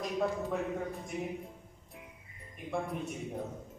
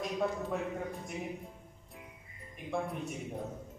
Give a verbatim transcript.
एक बार ऊपर की तरफ खींचेंगे, एक बार नीचे की तरफ।